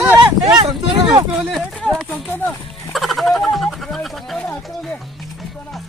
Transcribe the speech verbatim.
संतो ना